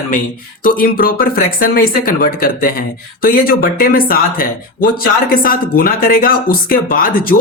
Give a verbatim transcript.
में, तो improper fraction में इसे कन्वर्ट करते हैं। तो ये जो बट्टे में सात है वो चार के साथ गुना करेगा, उसके बाद जो